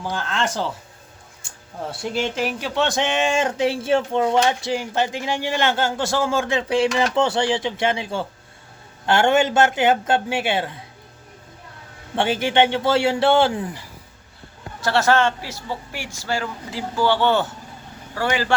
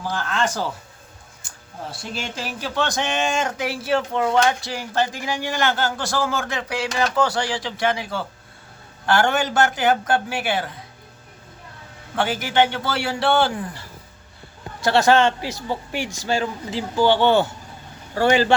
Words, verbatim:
mga aso. Oh, sige, thank you po sir. Thank you for watching. Patingnan nyo na lang. Kung gusto ko order, P M lang po sa YouTube channel ko. Arwel Barty Hub Cub Maker. Makikita nyo po yun doon. Tsaka sa Facebook page, mayroon din po ako. Roel Barty.